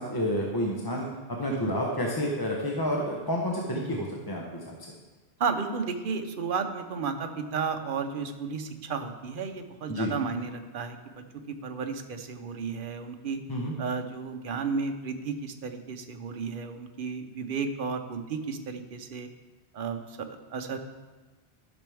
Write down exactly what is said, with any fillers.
अ, कोई इंसान अपना जुड़ाव कैसे रखेगा और कौन-कौन से तरीके हो सकते हैं आपके हिसाब से? हाँ, बिल्कुल देखिए, शुरुआत में तो माता-पिता और जो स्कूली शिक्षा होती है, ये बहुत ज़्यादा जी। मायने रखता है कि बच्चों की परवरिश कैसे हो रही है, उनकी हुँ, हुँ। अ, जो ज्ञान में वृद्धि किस तरीके से हो रही है, उनकी विवेक और बुद्धि किस तरीके से अ, स असर